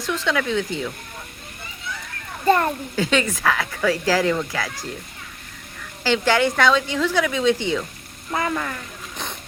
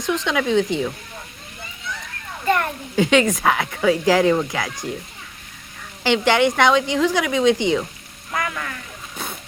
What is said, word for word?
Who's going to be with you? Daddy. Exactly. Daddy will catch you. If Daddy's not with you, who's going to be with you? Mama.